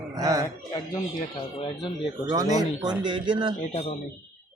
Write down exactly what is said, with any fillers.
হ্যাঁ একজন বিয়ে থাকবে একজন বিয়ে করবে রনি কোন যে এই না এটা রনি